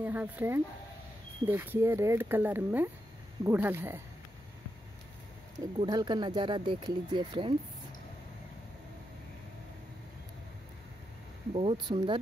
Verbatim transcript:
यहाँ फ्रेंड देखिए red colour में गुड़हल है। गुड़हल का नज़ारा देख लीजिए फ्रेंड्स, बहुत सुंदर